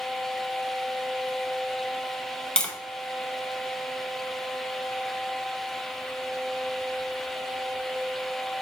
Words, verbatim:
(no speech)